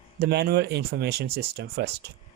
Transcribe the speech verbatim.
the manual information system first.